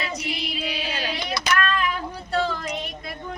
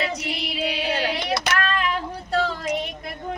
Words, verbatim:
જીરે બાહુ તો એક ગુણ